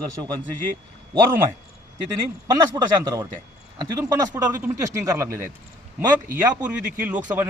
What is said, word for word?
नगरसेवकांचे जे war room आहे ते त्यांनी पन्नास फुटाच्या अंतरावरती आहे आणि तिथून पन्नास फुटावरती तुम्ही टेस्टिंग करायला लागलेले आहेत। मग यापूर्वी देखील लोकसभा